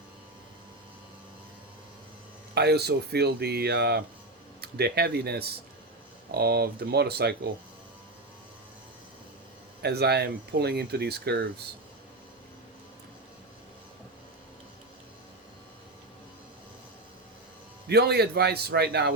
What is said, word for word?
I also feel the uh, the heaviness of the motorcycle as I am pulling into these curves. The only advice right now